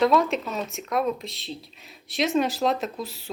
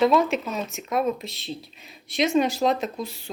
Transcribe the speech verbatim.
коментувати, кому цікаво, пишіть. Ще знайшла таку сумку.